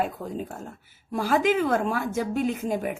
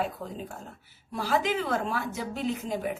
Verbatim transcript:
खोज निकाला। महादेवी वर्मा जब भी लिखने बैठते